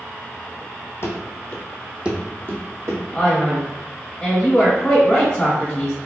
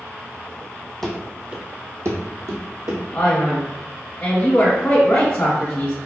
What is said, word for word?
Aivan. And you are quite right, Socrates.